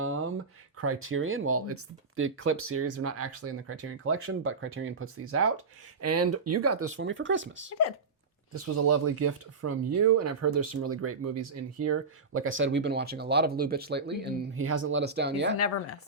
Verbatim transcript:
Um, Criterion, well, it's the Eclipse series. They're not actually in the Criterion collection, but Criterion puts these out. And you got this for me for Christmas. I did. This was a lovely gift from you, and I've heard there's some really great movies in here. Like I said, we've been watching a lot of Lubitsch lately, mm-hmm. and he hasn't let us down He's yet. He's never missed.